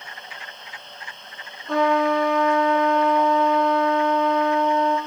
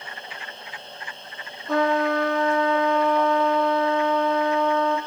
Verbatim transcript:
(no speech)